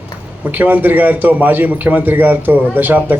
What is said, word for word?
ముఖ్యమంత్రి గారితో మాజీ ముఖ్యమంత్రి గారితో దశాబ్ద